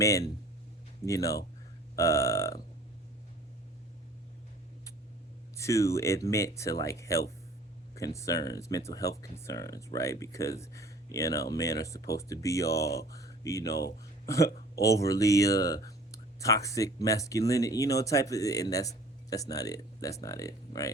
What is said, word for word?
men, you know, uh, to admit to like health concerns, mental health concerns, right? Because, you know, men are supposed to be all, you know, overly uh, toxic masculinity, you know, type of, and that's that's not it. That's not it, right?